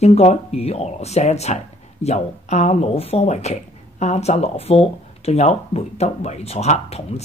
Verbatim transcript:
應該與俄羅斯一齊由亞努科維奇、阿扎羅夫仲有梅德韋楚克統治。